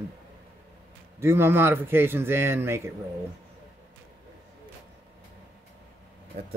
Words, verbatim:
do my modifications and make it roll.